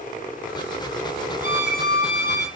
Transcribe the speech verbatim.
(no speech)